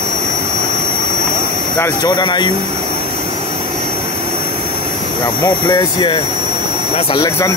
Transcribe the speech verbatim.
That is Jordan Ayew. We have more players here. That's Alexander.